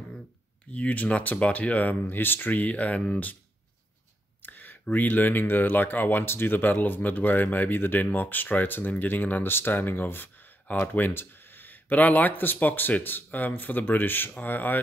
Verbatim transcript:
huge nuts about um, history and relearning the, like, I want to do the Battle of Midway, maybe the Denmark Strait, and then getting an understanding of how it went. But I like this box set um, for the British. I, I,